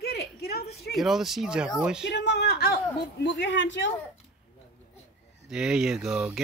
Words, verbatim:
Get it. Get all the strings. Get all the seeds out, boys. Get them all out. Move, move your hand, Jill. There you go. Get